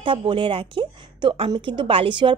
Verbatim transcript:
তা বলে রাখি, তো আমি কিন্তু বালি শোয়ার